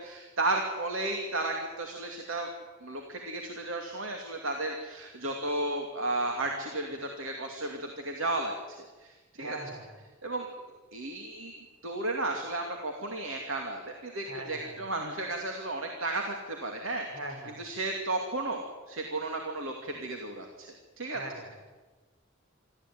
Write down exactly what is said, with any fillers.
তার ফলেই তারা কিন্তু আসলে সেটা লক্ষ্যের দিকে ছুটে যাওয়ার সময় আসলে তাদের যত আ হার্ডশিপ এর ভেতর থেকে কষ্টের ভেতর থেকে যাওয়া লাগছে। ঠিক হ্যাঁ, আছে? হ্যাঁ, হ্যাঁ। এবং এই দৌড়ে না আসলে আমরা কখনোই একা না। আপনি দেখবেন হ্যাঁ, যে হ্যাঁ। একটা মানুষের কাছে আসলে অনেক টাকা থাকতে পারে, হ্যাঁ? হ্যাঁ, হ্যাঁ। কিন্তু সে তখনও সে কোন না কোন লক্ষ্যের দিকে দৌড়াচ্ছে। ঠিক হ্যাঁ, আছে? হ্যাঁ।